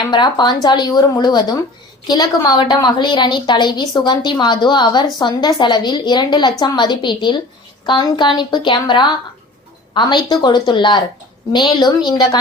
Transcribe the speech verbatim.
Camera பாஞ்சாலியூர் முழுவதும் கிழக்கு மாவட்ட மகளிர் அணி தலைவி சுகந்தி மாது அவர் சொந்த செலவில் இரண்டு லட்சம் மதிப்பீட்டில் கண்காணிப்பு கேமரா அமைத்து கொடுத்துள்ளார். மேலும் இந்த